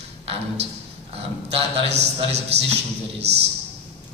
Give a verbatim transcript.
And um, that, that, is, that is a position that is